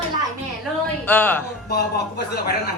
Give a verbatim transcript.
หลายแน่เลยเออบอกบอกกูไปซื้อไปแล้วนะ